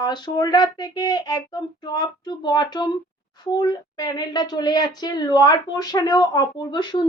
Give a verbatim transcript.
Shoulder থেকে একদম top to bottom ফুল প্যানেলটা চলে যাচ্ছে। লোয়ার পোর্শনেও অপূর্ব সুন্দর